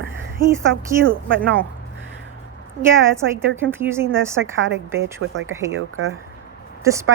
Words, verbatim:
He's so cute, but no. Yeah, it's like they're confusing the psychotic bitch with like a Hayoka. Despite